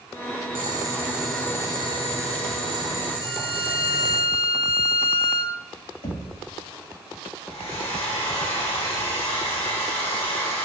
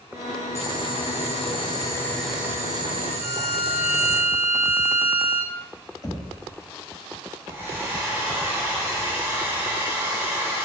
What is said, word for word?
(no speech)